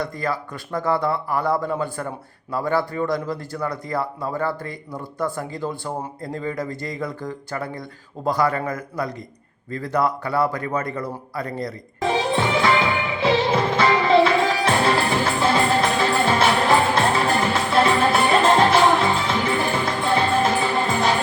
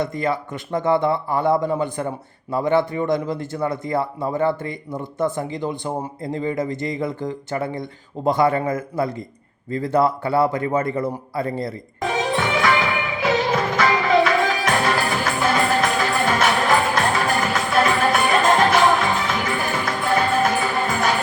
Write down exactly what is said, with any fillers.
നടത്തിയ കൃഷ്ണഗാഥ ആലാപന മത്സരം, നവരാത്രിയോടനുബന്ധിച്ച് നടത്തിയ നവരാത്രി നൃത്ത സംഗീതോത്സവം എന്നിവയുടെ വിജയികൾക്ക് ചടങ്ങിൽ ഉപഹാരങ്ങൾ നൽകി. വിവിധ കലാപരിപാടികളും അരങ്ങേറി.